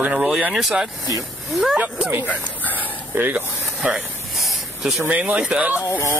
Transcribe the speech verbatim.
We're going to roll you on your side. To you. Yep, to me. All right. There you go. All right. Just remain like that.